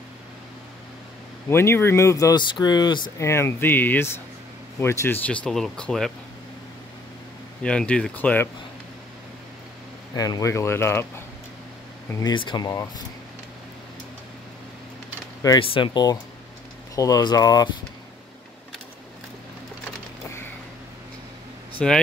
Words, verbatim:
When you remove those screws and these, which is just a little clip, you undo the clip and wiggle it up, and these come off. Very simple. Pull those off. So now